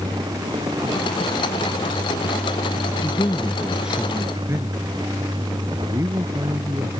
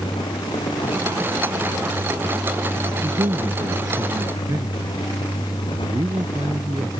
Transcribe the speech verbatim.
Begin with the shortened video, but we will follow you